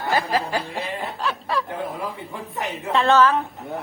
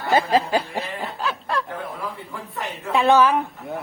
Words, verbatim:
จะไปหัวเราะเป็นคนใส่ด้วยฉลอง